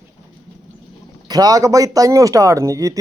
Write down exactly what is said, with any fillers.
ਖਰਾਕ ਬਾਈ ਤਾਈਓ start ਨਹੀਂ ਕੀਤੀ